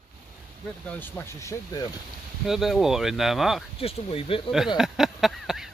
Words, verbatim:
We had to go and smash the shed down. A bit of water in there, Mark. Just a wee bit, look at that.